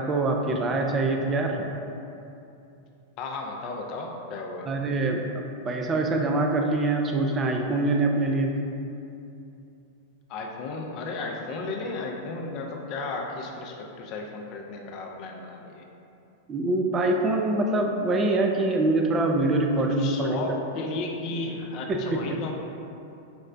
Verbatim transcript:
को आपकी राय चाहिए थी यार। हाँ हाँ, बताओ बताओ क्या हुआ। अरे पैसा वैसा जमा कर लिए हैं, सोच रहे हैं आईफोन लेने अपने लिए। आईफोन? अरे आईफोन ले लें। आईफोन मतलब क्या, किस पर्सपेक्टिव से आईफोन खरीदने का प्लान बना लिए? आईफोन मतलब वही है कि मुझे थोड़ा वीडियो रिकॉर्डिंग थोड़ा शौक के लिए कि अच्छा, वही तो हम